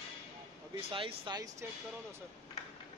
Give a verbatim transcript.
अभी size size check करो ना सर।